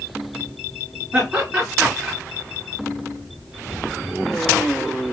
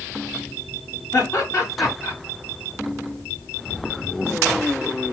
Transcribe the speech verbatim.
(no speech)